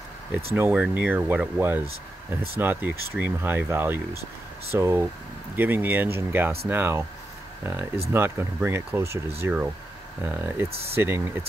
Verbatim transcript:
It's nowhere near what it was, and it's not the extreme high values. So giving the engine gas now uh, is not going to bring it closer to zero. Uh, it's sitting, it's